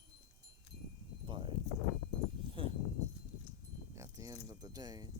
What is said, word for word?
But at the end of the day,